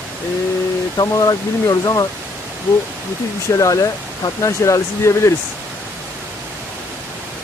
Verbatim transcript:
Ee, tam olarak bilmiyoruz ama bu müthiş bir şelale, Katmer Şelalesi diyebiliriz.